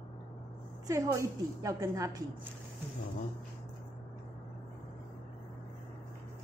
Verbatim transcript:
最后一笔要跟它平。哦。